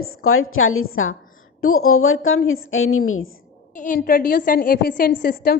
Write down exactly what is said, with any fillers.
called Chalisa to overcome his enemies. He introduced an efficient system